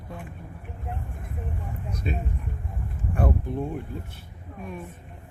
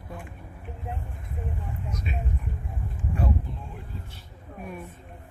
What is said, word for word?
See how blue it looks? Mm.